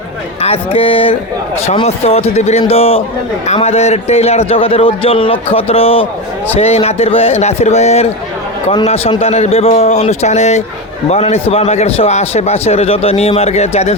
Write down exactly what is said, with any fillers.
আজকের সমস্ত অতিথিবৃন্দ আমাদের টেইলার জগতের উজ্জ্বল নক্ষত্র সেই নাতির ভাই নাসির ভাইয়ের কন্যা সন্তানের বিবাহ অনুষ্ঠানে বনানী সুপার মার্কেট সহ আশেপাশের যত নিউ মার্কেট